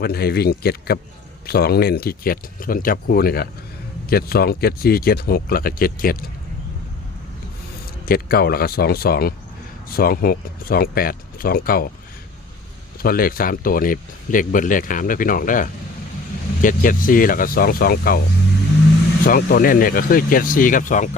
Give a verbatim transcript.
เพิ่นให้วิ่งเจ็ดกับสองเน้นที่เจ็ดส่วนจับคู่นี่ก็เจ็ดสองเจ็ดสี่เจ็ดหกแล้วก็เจ็ดเจ็ดเจ็ดเก้าแล้วก็สองสองสองหกสองแปดสองเก้าส่วนเลขสามตัวนี่เลขเบิดเลขหามเด้อพี่น้องเด้อเจ็ดเจ็ดสี่แล้วก็สองสองเก้าสองตัวเน้นเนี่ยก็คือเจ็ดสี่กับสอง